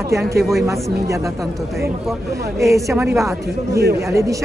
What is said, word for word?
Anche voi mass media da tanto tempo e siamo arrivati ieri alle diciannove.